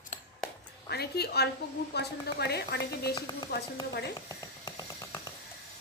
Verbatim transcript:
অনেকেই অল্প গুড় পছন্দ করে, অনেকে বেশি গুড় পছন্দ করে।